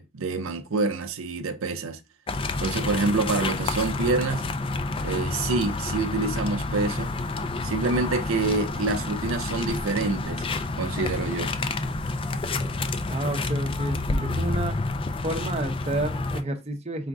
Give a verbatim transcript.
de mancuernas y de pesas. Entonces, por ejemplo, para lo que son piernas, eh, sí, sí utilizamos peso, simplemente que las rutinas son diferentes, considero yo. Ah, ok, ok. Es una forma de hacer ejercicio de gimnasio